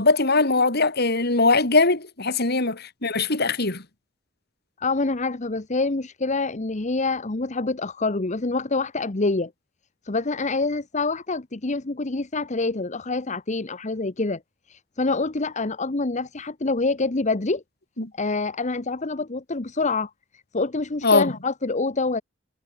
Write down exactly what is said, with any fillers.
ظبطي معاها المواضيع المواعيد جامد بحيث ان هي ما ما يبقاش فيه تاخير. اه ما انا عارفه، بس هي المشكله ان هي هم ساعات بيتاخروا، بيبقى مثلا واخده واحده قبليه. فمثلا انا قايله لها الساعه واحدة تيجي لي، مثلا ممكن تيجي لي الساعه تلاتة، تتاخر عليا ساعتين او حاجه زي كده. فانا قلت لا، انا اضمن نفسي حتى لو هي جات لي بدري. آه انا انت عارفه انا بتوتر بسرعه. فقلت مش مشكله، انا اه هقعد في الاوضه